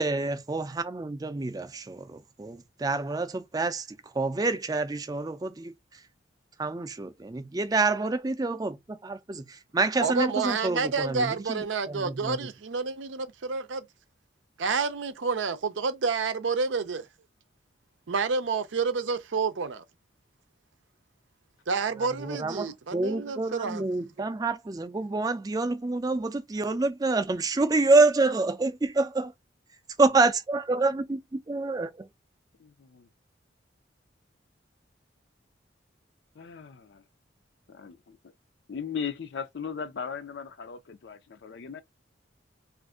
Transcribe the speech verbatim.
خب همونجا میرفت شاهرخ. خب درباره تو بستی کاور کردی شاهرخ، خب دیگه تموم شد. یعنی یه درباره بده آقا حرف بزن. من که اصلا نمی‌خواستم تو رو بکنم درباره نداد داریش. اینا نمیدونم چرا انقدر قهر میکنن. خب آقا درباره بده، من مافیا رو بذار شو کنم، درباره بدید. من نمیدونم چرا هم حرف بزن. گفت با من دیالوگ بودم، با تو دیالوگ ندارم. شو یا چقا تو حتما فقط این میتیش هست اونو زد برای من خراب کرد تو هشت نفر. اگه نه